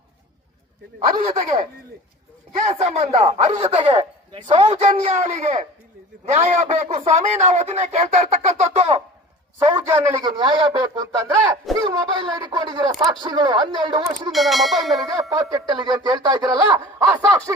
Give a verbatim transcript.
ಅದ್ರ ಜೊತೆಗೆ ಗೆ ಸಂಬಂಧ, ಅದ್ರ ಜೊತೆಗೆ ಸೌಜನ್ಯಗಳಿಗೆ ನ್ಯಾಯ ಬೇಕು ಸ್ವಾಮಿ. ನಾವು ಅದನ್ನೇ ಕೇಳ್ತಾ ಇರ್ತಕ್ಕಂಥದ್ದು. ಸೌಜನ್ಯಗಳಿಗೆ ನ್ಯಾಯ ಬೇಕು ಅಂತಂದ್ರೆ ನೀವು ಮೊಬೈಲ್ ಹಿಡ್ಕೊಂಡಿದ್ದೀರಾ ಸಾಕ್ಷಿಗಳು, ಹನ್ನೆರಡು ವರ್ಷದಿಂದ ನನ್ನ ಮೊಬೈಲ್ ನಲ್ಲಿ ಇದೆ, ಪಾಕೆಟ್ ಅಲ್ಲಿ ಇದೆ ಅಂತ ಹೇಳ್ತಾ ಇದ್ದೀರಲ್ಲ, ಆ ಸಾಕ್ಷಿ